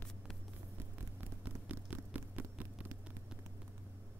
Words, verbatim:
(no speech)